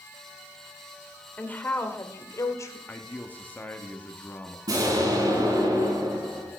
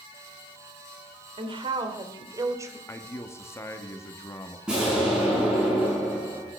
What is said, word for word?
And how have you ill-treated? Ideal society is a drama.